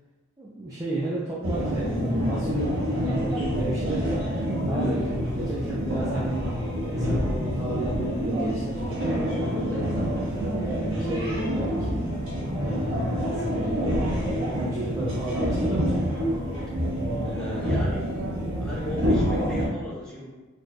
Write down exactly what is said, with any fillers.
Şey hele toplarken fasulye devşirirken bazen geçerken biraz hani insan falan geçti. Şey çocuklar falan hatırlıyor musun? Yani hani o ekmekle yapamaz.